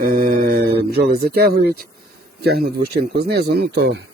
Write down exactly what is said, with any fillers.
бджоли затягують, тягнуть вощинку знизу, ну то